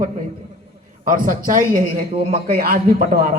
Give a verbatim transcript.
और सच्चाई यही है कि वो मकई आज भी पटवा रहा है।